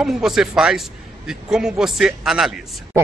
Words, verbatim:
Como você faz e como você analisa? Bom,